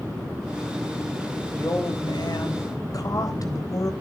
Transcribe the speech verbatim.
The old man cocked the poor